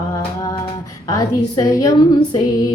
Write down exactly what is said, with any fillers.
அதிசயம் செய்